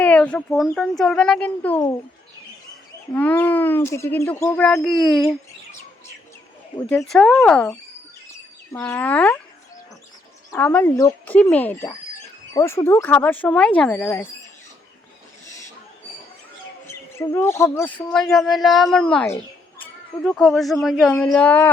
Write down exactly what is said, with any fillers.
ওসব phone tone চলবে না কিন্তু। হুম পিপি কিন্তু খুব রাগি, বুঝেছ মা? আমার লক্ষ্মী মেয়েটা, ও শুধু খাবার সময় ঝামেলা, ব্যাস শুধু খাবার সময় ঝামেলা। আমার মায়ের শুধু খাবার সময় ঝামেলা।